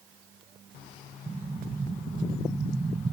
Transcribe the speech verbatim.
(no speech)